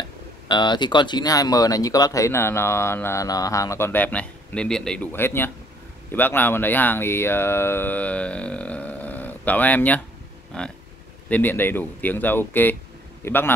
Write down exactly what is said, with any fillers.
À, thì con chín hai M này như các bác thấy là, là, là, là hàng là còn đẹp này, lên điện đầy đủ hết nhá. Thì bác nào mà lấy hàng thì uh, cảm ơn em nhá. Đấy, lên điện đầy đủ, tiếng ra ok. Thì bác nào